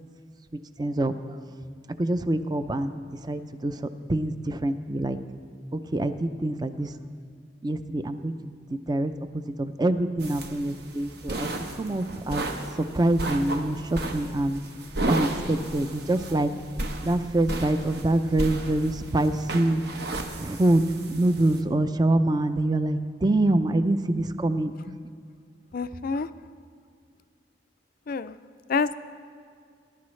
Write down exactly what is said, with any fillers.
switch things up. I could just wake up and decide to do so, things differently. Like, okay, I did things like this yesterday. I'm going to do the direct opposite of everything I've done yesterday. So I could come off as surprising, you know, shocking, and unexpected. It's just like that first bite of that very, very spicy food, noodles or shawarma, and then you're like, damn, I didn't see this coming. Mm-hmm. Hmm. That's